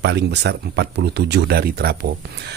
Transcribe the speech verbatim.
paling besar empat puluh tujuh dari Trapo.